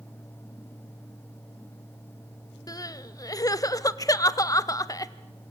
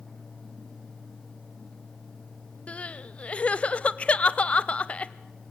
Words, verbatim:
(no speech)